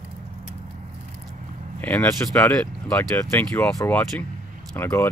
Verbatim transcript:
And that's just about it. I'd like to thank you all for watching, and I'll go ahead